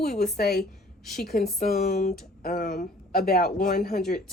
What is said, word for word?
We would say she consumed um, about one hundred